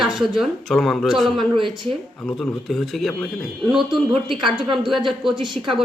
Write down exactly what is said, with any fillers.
চারশো জন চলমান রয়েছে চলমান রয়েছে। আর নতুন ভর্তি হয়েছে কি আপনার এখানে? নতুন ভর্তি কার্যক্রম দুই হাজার পঁচিশ শিক্ষা